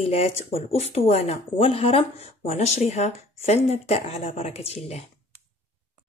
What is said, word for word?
والأسطوانة والهرم ونشرها، فلنبدأ على بركة الله.